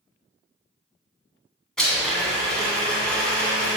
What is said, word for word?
(no speech)